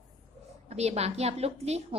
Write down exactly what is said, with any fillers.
अब ये बाकी आप लोग के लिए